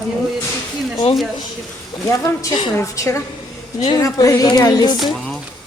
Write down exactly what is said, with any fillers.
Я вам честно, вчера, вчера проверялись.